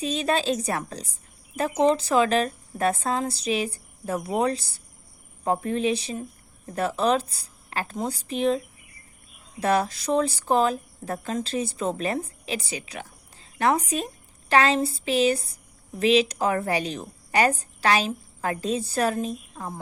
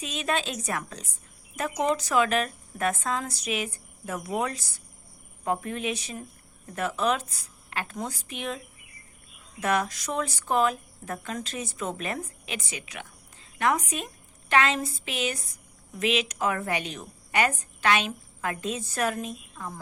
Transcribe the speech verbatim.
See the examples. The court's order, the sun's rays, the world's population, the earth's atmosphere, the soul's call, the country's problems, et cetera. Now see time, space, weight or value as time, a day's journey, a